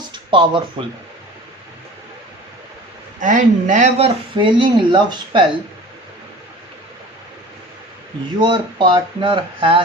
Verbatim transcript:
powerful and never failing love spell your partner has